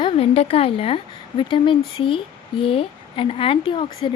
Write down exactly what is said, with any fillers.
வெண்டைக்காயில் vitamin C, A and anti accident